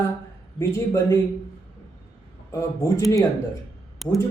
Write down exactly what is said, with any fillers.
બીજી બની ભુજની અંદર ભુજ